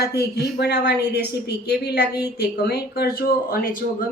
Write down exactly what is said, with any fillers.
સાથે ઘી બનાવવાની રેસીપી કેવી લાગી તે કમેન્ટ કરજો અને જો